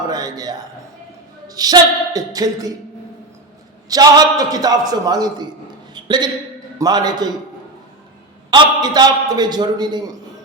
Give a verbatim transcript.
रह गया। शक एक खेल थी, चाहत तो किताब से मांगी थी, लेकिन माँ ने कही अब किताब तुम्हें जरूरी नहीं।